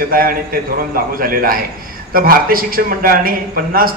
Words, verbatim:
आणि ते धोरण लागू झालेलं आहे. तर भारतीय शिक्षण मंडळाने पन्नास